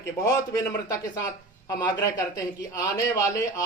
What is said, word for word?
कि बहुत विनम्रता के साथ हम आग्रह करते हैं कि आने वाले